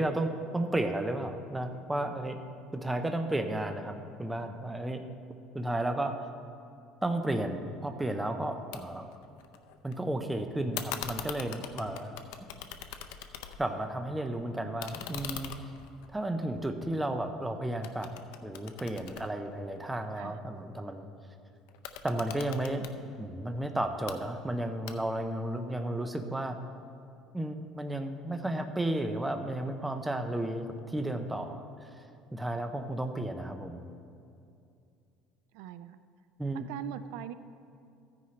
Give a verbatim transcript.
เราต้องต้องเปลี่ยนอะไรหรือเปล่านะว่าเฮ้ยสุดท้ายก็ต้องเปลี่ยนงานนะครับคุณบ้านว่าเฮ้ยสุดท้ายแล้วก็ต้องเปลี่ยนพอเปลี่ยนแล้วก็เอ่อมันก็โอเคขึ้นครับมันก็เลยเอ่อกลับมาทำให้เรียนรู้เหมือนกันว่าอืมถ้ามันถึงจุดที่เราแบบเราพยายามปรับหรือเปลี่ยนอะไรอยู่ในหลายๆทางแล้วแต่มันแต่มันแต่มันก็ยังไม่อืมมันไม่ตอบโจทย์เนาะมันยังเรายังยังรู้สึกว่า อืมมันยังไม่ค่อยแฮปปีหรือว่ามันยังไม่พร้อมจะลุยกับที่เดิมต่อสุดท้ายแล้วก็คงต้องเปลี่ยนนะครับผมใช่ค่ะอืมอาการหมดไฟนี่